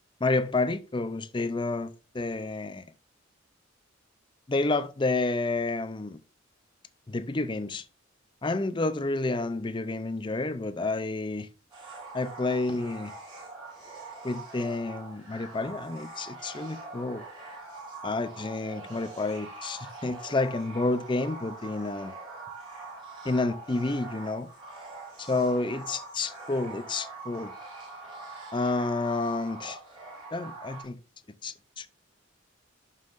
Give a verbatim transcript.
Mario Party, because they love the they love the um, the video games. I'm not really a video game enjoyer, but I I play with the Mario Party, and it's it's really cool. I think Mario Party it's, it's like a board game, but in a in a T V, you know. So it's it's cool. It's cool, and yeah, I think it's it's, it's